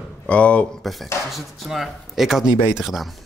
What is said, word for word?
Oh, perfect. Dus het, zeg maar... Ik had niet beter gedaan.